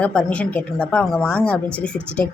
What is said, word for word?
permission கேட்டிருந்தப்போ அவங்க வாங்க அப்படின்னு சொல்லி சிரிச்சுட்டே